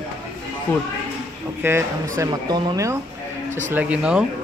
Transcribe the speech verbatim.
food. Okay, ang sa McDonald's meal, just let you know.